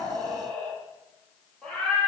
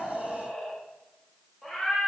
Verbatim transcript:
(no speech)